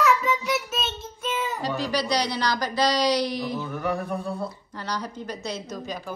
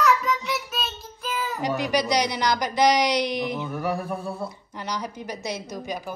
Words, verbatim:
Happy birthday, Nana. Birthday. Nana, happy birthday tu pihak kau.